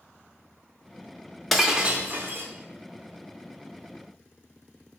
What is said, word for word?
(no speech)